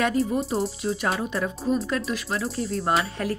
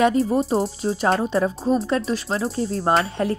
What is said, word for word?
यानी वो तोप जो चारों तरफ घूमकर दुश्मनों के विमान, हेलीकॉप्टर